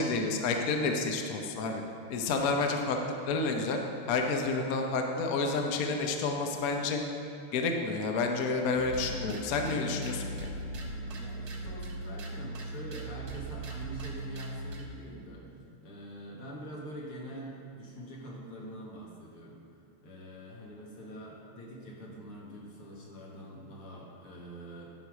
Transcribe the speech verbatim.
direkt ayakların hepsi eşit olsun abi. İnsanlar bence farklılıklarıyla güzel. Herkes birbirinden farklı. O yüzden bir şeylerin eşit olması bence gerekmiyor ya. Bence öyle, ben öyle düşünmüyorum. Sen ne düşünüyorsun ki? Ben biraz böyle genel düşünce kalıplarından bahsediyorum. Hani mesela dedik ya kadınlar duygusal açılardan daha